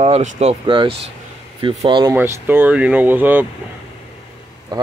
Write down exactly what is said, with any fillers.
A lot of stuff, guys. If you follow my story, you know what's up.